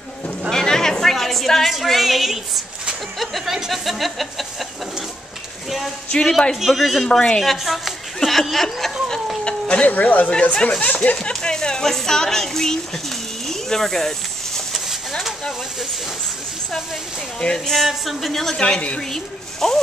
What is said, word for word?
And I have Frankenstein brains. Yeah, Judy buys boogers and brains. I didn't realize I got so much shit. I know. Wasabi green peas. Them are good. And I don't know what this is. Does this have anything on it? We have some vanilla dyed cream. Oh.